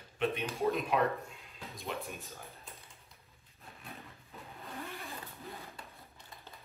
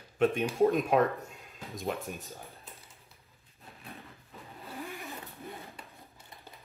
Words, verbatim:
But the important part is what's inside.